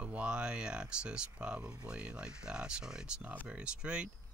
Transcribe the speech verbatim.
the y-axis probably like that, so it's not very straight.